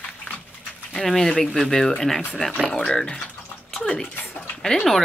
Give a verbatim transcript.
And I made a big boo-boo and accidentally ordered two of these. I didn't order